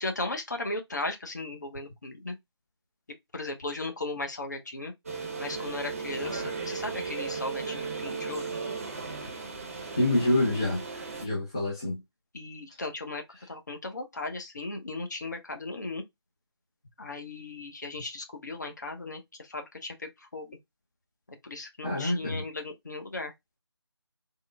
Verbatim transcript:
tem até uma história meio trágica, assim, envolvendo comida. E, por exemplo, hoje eu não como mais salgadinho, mas quando eu era criança, você sabe aquele salgadinho pingo de ouro? Pingo de ouro, já. Já ouvi falar assim. E, então, tinha uma época que eu tava com muita vontade, assim, e não tinha mercado nenhum. Aí a gente descobriu lá em casa, né, que a fábrica tinha pego fogo. É por isso que não Caraca. tinha em nenhum lugar.